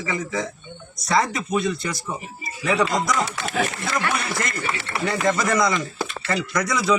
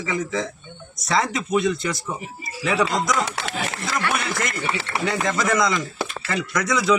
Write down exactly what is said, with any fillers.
కలిగితే శాంతి పూజలు చేసుకో, లేదా పొద్దున పొద్దున పూజలు చేయి. నేను దెబ్బతిన్నానండి, కానీ ప్రజల జోలి